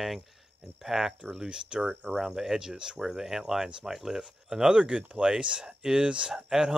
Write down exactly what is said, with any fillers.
and packed or loose dirt around the edges where the antlions might live. Another good place is at home.